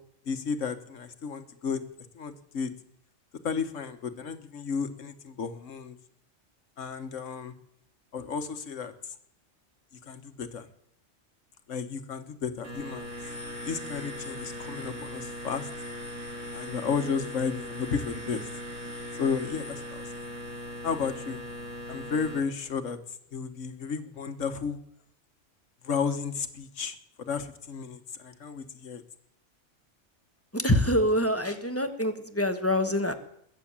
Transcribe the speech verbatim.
they say that you know I still want to go, I still want to do it. Totally fine, but they're not giving you anything but hormones. And um, I would also say that you can do better. Like you can do better. Humans, this climate change is coming up on us fast, and we're all just vibing and hoping for the best. So yeah, that's what I was saying. How about you? I'm very very sure that there will be a very wonderful, rousing speech for that fifteen minutes, and I can't wait to hear it. Well, I do not think it's be as rousing